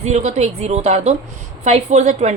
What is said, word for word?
zero का तो एक जीरो उतार दो, फाइव फोर ज़ा ट्वेंटी